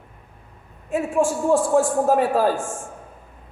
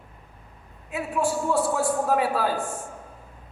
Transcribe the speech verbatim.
Ele trouxe duas coisas fundamentais.